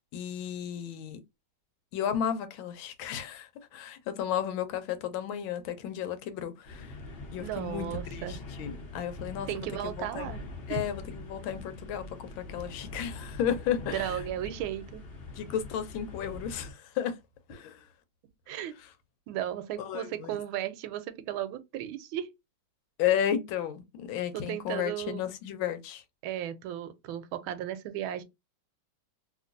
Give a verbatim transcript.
E, e eu amava aquela xícara. Eu tomava meu café toda manhã, até que um dia ela quebrou. E eu fiquei muito Nossa, triste. Aí eu falei, nossa, eu tem vou que ter que voltar voltar. em- lá. É, eu vou ter que voltar em Portugal pra comprar aquela xícara. Droga, é o jeito. Que custou cinco euros. Não, você, Ai, você mas. converte e você fica logo triste. É, então. É, Tô quem converte não tentando. se diverte. É, tô, tô focada nessa viagem.